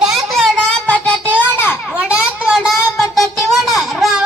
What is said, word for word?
वड्यात वडा बटाटे वडा, वड्यात वडा बटाटे वडा.